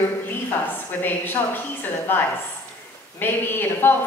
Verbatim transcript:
leave us with a short piece of advice. Maybe in the fall